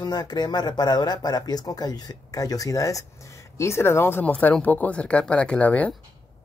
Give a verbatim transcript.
Una crema reparadora para pies con callosidades y se las vamos a mostrar un poco, acercar para que la vean.